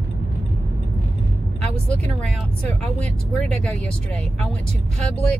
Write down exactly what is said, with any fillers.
I was looking around. So I went, where did I go yesterday? I went to Publix